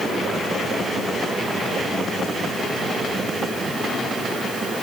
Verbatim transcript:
(no speech)